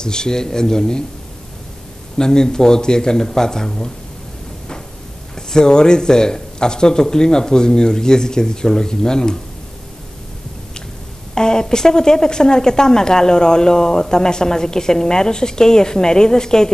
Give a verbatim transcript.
Θυσία έντονη, να μην πω ότι έκανε πάταγο. Θεωρείτε αυτό το κλίμα που δημιουργήθηκε δικαιολογημένο? Ε, πιστεύω ότι έπαιξαν αρκετά μεγάλο ρόλο τα μέσα μαζικής ενημέρωσης και οι εφημερίδες και οι